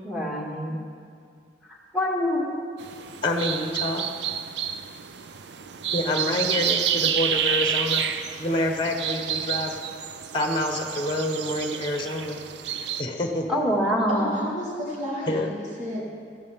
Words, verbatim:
I'm in Utah. Yeah, I'm right here next to the border of Arizona. As a matter of fact, we, we drive five miles up the road and we're in Arizona. Oh, wow. How does the flag exit?